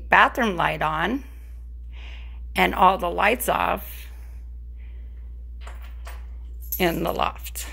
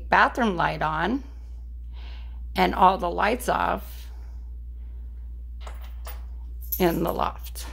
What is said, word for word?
bathroom light on and all the lights off in the loft.